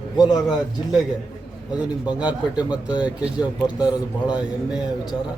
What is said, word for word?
ಕೋಲಾರ ಜಿಲ್ಲೆಗೆ ಅದು ನಿಮ್ಮ ಬಂಗಾರಪೇಟೆ ಮತ್ತು ಕೆ ಜಿ ಎಫ್ ಬರ್ತಾ ಇರೋದು ಭಾಳ ಹೆಮ್ಮೆಯ ವಿಚಾರ.